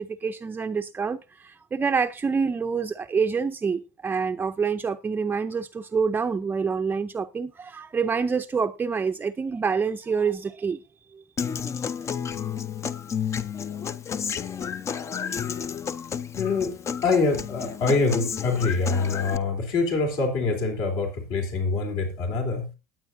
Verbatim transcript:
notifications and discount, we can actually lose agency. And offline shopping reminds us to slow down, while online shopping reminds us to optimize. I think balance here is the key. Mm, I, uh, I agree, and uh, the future of shopping isn't about replacing one with another.